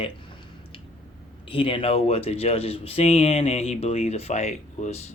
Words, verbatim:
he didn't know what the judges were seeing, and he believed the fight was